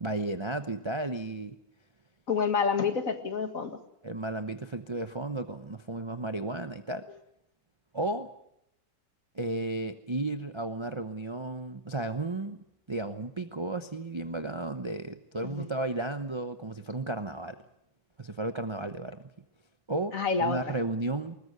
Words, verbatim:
vallenato y tal, y Con el malambito efectivo de fondo. el malambito efectivo de fondo con no fume más marihuana y tal. O eh, ir a una reunión, o sea, es un, digamos, un pico así bien bacano donde todo el mundo está bailando como si fuera un carnaval, como si fuera el carnaval de Barranquilla. O Ajá, y la una otra. reunión